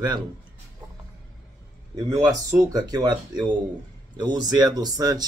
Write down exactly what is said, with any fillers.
Vendo? E o meu açúcar, que eu, eu, eu usei adoçante